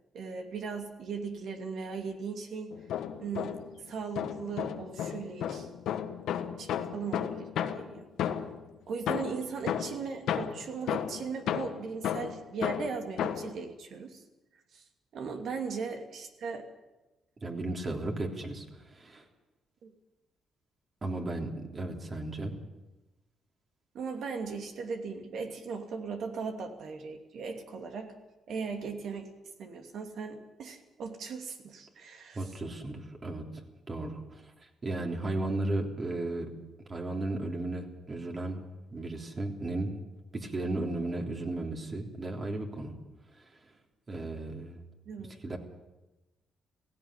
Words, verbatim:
e, biraz yediklerin veya yediğin şeyin ım, sağlıklı oluşuyla bir şey alınabilir geliyor. O yüzden hani insan etçil mi, çumur etçil mi, bu bilimsel bir yerde yazmıyor. Etçil diye geçiyoruz. Ama bence işte... Yani bilimsel olarak etçiliz. Ama ben, evet sence? Ama bence işte dediğim gibi etik nokta burada daha da devreye giriyor. Etik olarak eğer et yemek istemiyorsan sen otçulsundur. Otçulsundur, evet doğru. Yani hayvanları, e, hayvanların ölümüne üzülen birisinin bitkilerin ölümüne üzülmemesi de ayrı bir konu. E, evet. Bitkiler